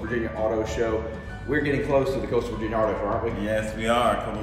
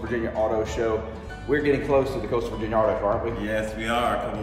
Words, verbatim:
Virginia Auto Show. We're getting close to the Coastal Virginia Auto Show, aren't we? Yes, we are. Come